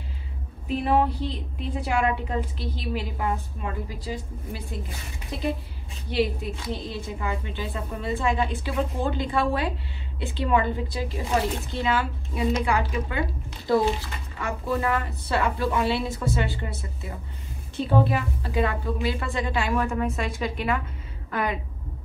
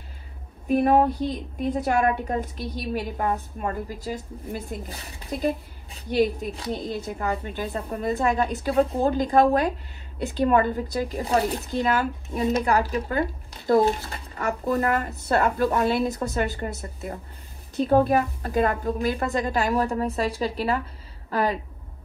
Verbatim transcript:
तीनों ही तीन से चार आर्टिकल्स की ही मेरे पास मॉडल पिक्चर्स मिसिंग है, ठीक है। ये देखिए, ये जकार्ड में ड्रेस आपको मिल जाएगा। इसके ऊपर कोड लिखा हुआ है इसकी मॉडल पिक्चर, सॉरी इसकी ना इनले कार्ड के ऊपर, तो आपको ना आप लोग ऑनलाइन इसको सर्च कर सकते हो, ठीक हो गया। अगर आप लोग मेरे पास अगर टाइम हो तो मैं सर्च करके ना